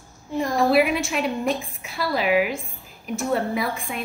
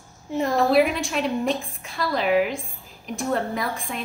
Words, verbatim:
No. And we're going to try to mix colors and do a milk science